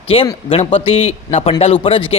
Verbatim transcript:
કેમ ગણપતિના પંડાલ ઉપર જ કે